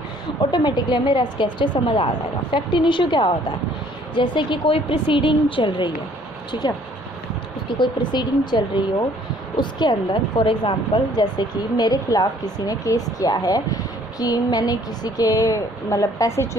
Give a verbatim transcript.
Automatically हमें rest case समझ आ जाएगा। फैक्ट इन इशू क्या होता है, जैसे कि कोई प्रोसीडिंग चल रही है, ठीक है, उसकी कोई प्रोसीडिंग चल रही हो, उसके अंदर फॉर एग्ज़ाम्पल जैसे कि मेरे ख़िलाफ़ किसी ने केस किया है कि मैंने किसी के मतलब पैसे